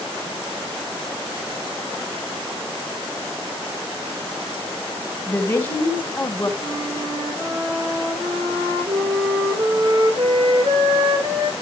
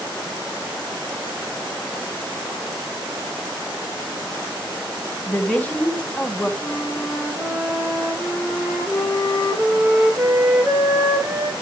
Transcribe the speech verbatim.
The Visions of Wilson.